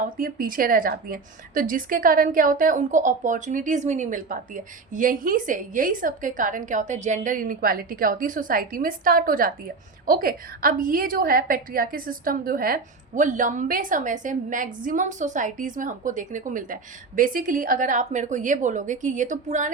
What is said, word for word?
होती है, पीछे रह जाती हैं, तो जिसके कारण क्या होता है उनको अपॉर्चुनिटीज़ भी नहीं मिल पाती है। यहीं से यही सब के कारण क्या होता है, जेंडर इनइक्वालिटी क्या होती है सोसाइटी में स्टार्ट हो जाती है। ओके, अब ये जो है पैट्रियार्की सिस्टम जो है वो लंबे समय से मैक्सिमम सोसाइटीज़ में हमको देखने को मिलता है। बेसिकली अगर आप मेरे को ये बोलोगे कि ये तो पुराने